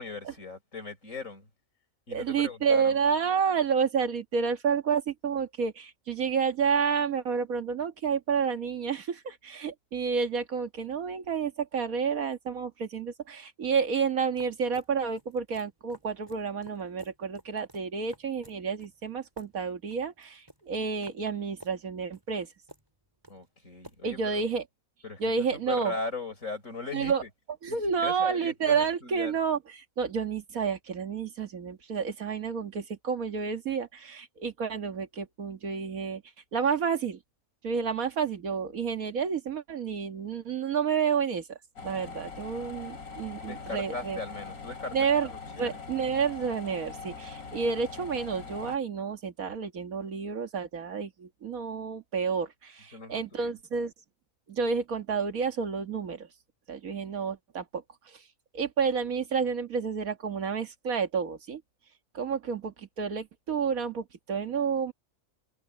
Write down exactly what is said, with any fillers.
universidad, te metieron y no te preguntaron. Literal, o sea, literal fue algo así como que yo llegué allá, me ahora pronto, no, ¿qué hay para la niña? Y ella como que, no, venga, hay esta carrera, estamos ofreciendo eso. Y, y en la universidad era paradójico porque eran como cuatro programas nomás, me recuerdo que era Derecho, Ingeniería de Sistemas, Contaduría eh, y Administración de Empresas. Ok, Y oye, yo pero, dije, pero es que yo está dije, súper no. raro, o sea, tú no le Digo, dijiste, ni siquiera no, sabías qué vas a literal que estudiar. no. No, yo ni sabía que era administración de empresas, esa vaina con que se come, yo decía. Y cuando fue que, pum, yo dije, la más fácil. Yo dije, la más fácil. Yo, ingeniería de sistemas, ni, n- no me veo en esas, la verdad. Yo, mm, re, Descartaste re- al menos, tú descartaste never, esas re- opciones. never, re- never, sí. Y derecho menos, yo, ay, no, sentada leyendo libros allá, dije, no, peor. Eso no es lo tuyo. Entonces, yo dije, contaduría son los números. O sea, yo dije, no, tampoco. Y pues la administración de empresas era como una mezcla de todo, ¿sí? Como que un poquito de lectura, un poquito de números,